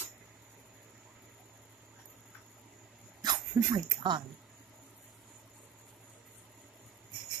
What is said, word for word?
Oh my god.